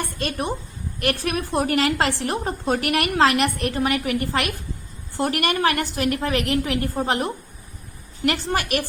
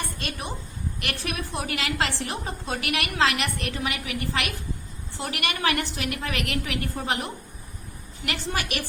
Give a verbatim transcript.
এইটো এইটো আমি ফৰ্টি নাইন পাইছিলো তো ফৰ্টি নাইন মাইনাস এইটো মানে twenty five forty nine minus twenty five again twenty four পালো নেক্সট মই a